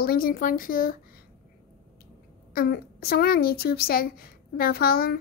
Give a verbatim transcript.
buildings in front of you. Um, someone on YouTube said about a problem